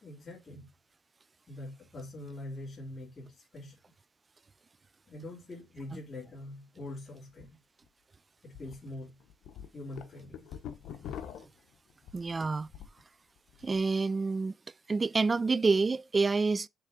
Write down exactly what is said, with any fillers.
Exactly. That personalization make it special. I don't feel rigid like a old software. It feels more human friendly. Yeah. And at the end of the day, A I is